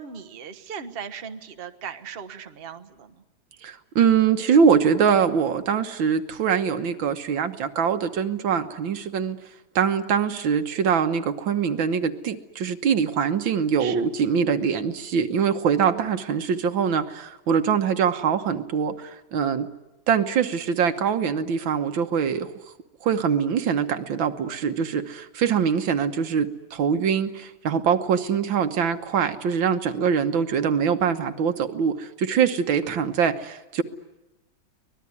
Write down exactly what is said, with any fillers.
你现在身体的感受是什么样子的呢？嗯，其实我觉得我当时突然有那个血压比较高的症状，肯定是跟当当时去到那个昆明的那个地就是地理环境有是。紧密的联系。因为回到大城市之后呢，我的状态就要好很多。嗯，但确实是在高原的地方，我就会会很明显地感觉到不适，就是非常明显的就是头晕，然后包括心跳加快，就是让整个人都觉得没有办法多走路，就确实得躺在就